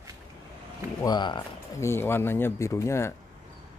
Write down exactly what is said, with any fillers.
Wah, ini warnanya birunya